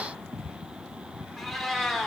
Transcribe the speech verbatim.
(no speech)